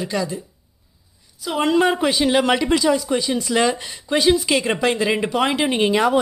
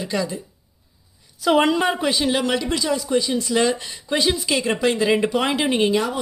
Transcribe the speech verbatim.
இருக்காது. So one mark கொஷினில் multiple choice கொஷின்ஸில் questions கேட்குறப்ப இந்த ரெண்டு பாயிண்ட்டும் நீங்கள் ஞாபகம்